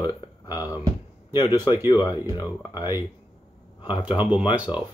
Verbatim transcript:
But, um, you know, just like you, I, you know, I have to humble myself.